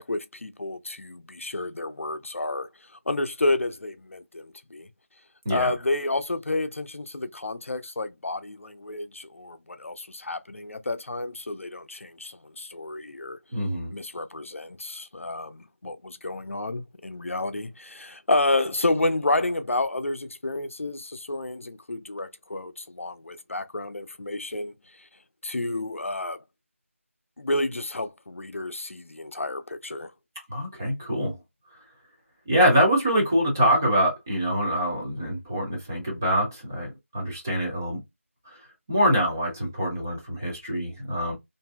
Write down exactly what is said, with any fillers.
with people to be sure their words are understood as they meant them to be. Uh, Yeah. they also pay attention to the context, like body language or what else was happening at that time, so they don't change someone's story or Hmm. misrepresent um, what was going on in reality. Uh, so, when writing about others' experiences, historians include direct quotes along with background information to uh, really just help readers see the entire picture. Okay, cool. Yeah, that was really cool to talk about, you know, and uh, important to think about. I understand it a little more now why it's important to learn from history. Um,